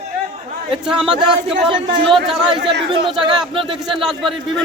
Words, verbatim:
এছাড়া আমাদের আজকে ছিল যারা এই যে বিভিন্ন জায়গায় আপনারা দেখেছেন রাজবাড়ির বিভিন্ন